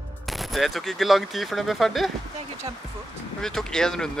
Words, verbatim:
Det tok ikke lang tid før den ble ferdig. Det gikk kjempefort. Vi tok en runde